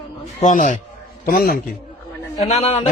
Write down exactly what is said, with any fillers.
প্রণয়, তোমার নাম কি? না না না